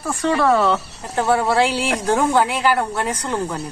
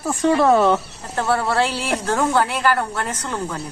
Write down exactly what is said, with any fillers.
তো ছোট এত বড় বড় ইলিশ ধরুম গনে কাটুম গনে সুলুম গনে